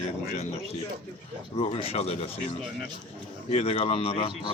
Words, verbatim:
Müjdenleştiği ruhun şad eylesin. Yerde kalanlara